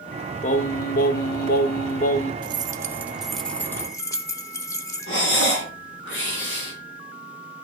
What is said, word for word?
Boom, boom, boom, boom.